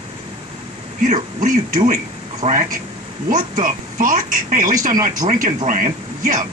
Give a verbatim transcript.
Peter, what are you doing? Crack? What the fuck? Hey, at least I'm not drinking, Brian. Yeah,